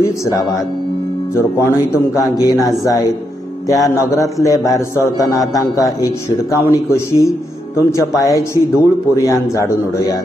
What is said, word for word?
थंयच रावात। जर कोणूय तुमकां घेयना जायत त्या नगरांतले भायर सरतना तांकां एक शिडकावणी कशी तुमच्या पांयाची धूळ पर्यंत झाडून उडयात।